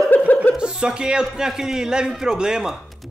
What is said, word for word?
Só que eu tenho aquele leve problema.